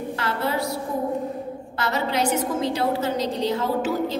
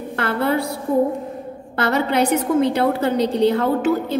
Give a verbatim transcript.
powers को power crisis को meet out करने के लिए हाउ टू